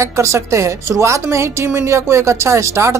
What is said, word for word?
कर सकते हैं। शुरुआत में ही टीम इंडिया को एक अच्छा स्टार्ट